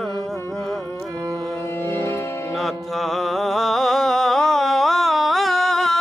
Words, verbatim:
नाथा